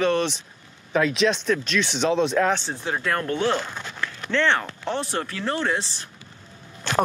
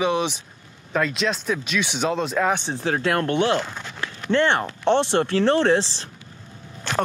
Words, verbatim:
those digestive juices, all those acids that are down below. Now, also, if you notice,